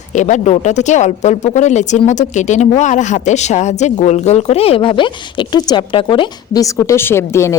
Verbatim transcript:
এবার ডোটা থেকে অল্প অল্প করে লেচির মতো কেটে নেব আর হাতের সাহায্যে গোল গোল করে এভাবে একটু চ্যাপটা করে বিস্কুটের শেপ দিয়ে নেব।